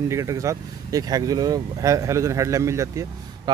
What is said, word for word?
Indicator के साथ एक हैलोजन हेडलैम्प मिल जाती है।